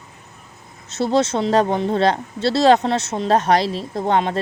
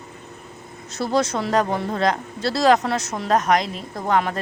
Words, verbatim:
শুভ সন্ধ্যা বন্ধুরা, যদিও এখন আর সন্ধ্যা হয়নি, তবু আমাদের